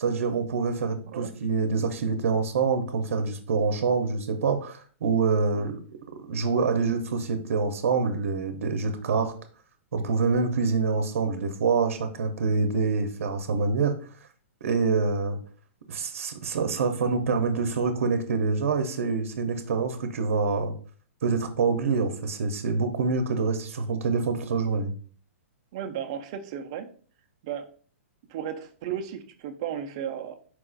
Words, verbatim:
C'est-à-dire, on pouvait faire tout ce qui est des activités ensemble, comme faire du sport en chambre, je sais pas, ou euh, jouer à des jeux de société ensemble, des, des jeux de cartes. On pouvait même cuisiner ensemble des fois, chacun peut aider et faire à sa manière. Et euh, ça, ça va nous permettre de se reconnecter déjà, et c'est, c'est une expérience que tu vas peut-être pas oublier. En fait, c'est, c'est beaucoup mieux que de rester sur ton téléphone toute la journée. Ouais, ben, en fait, c'est vrai. Ben, pour être logique, tu peux pas en faire